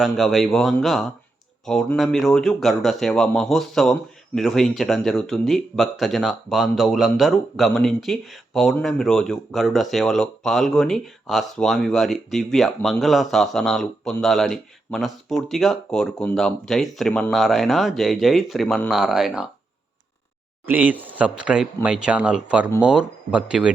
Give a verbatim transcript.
రంగ వైభవంగా పౌర్ణమి రోజు గరుడ సేవ మహోత్సవం నిర్వహించడం జరుగుతుంది. భక్తజన బాంధవులందరూ గమనించి పౌర్ణమి రోజు గరుడ సేవలో పాల్గొని ఆ స్వామివారి దివ్య మంగళ శాసనాలు పొందాలని మనస్ఫూర్తిగా కోరుకుందాం. జై శ్రీమన్నారాయణ. జై జై Srimannarayana. Please subscribe my channel for more భక్తి వీడియోస్.